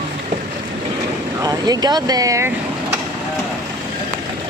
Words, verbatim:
Oh, you go there.